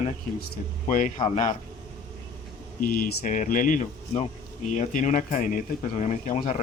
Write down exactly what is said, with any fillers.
en la que usted puede jalar y cederle el hilo, no, ella tiene una cadeneta y pues obviamente vamos a